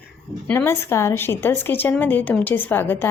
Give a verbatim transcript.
नमस्कार, शीतल्स किचनमध्ये तुमचे स्वागत आहे।